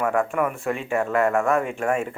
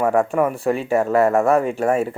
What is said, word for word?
ரத்னம் வந்து சொல்லிட்டார்ல லதா வீட்டில் தான் இருக்க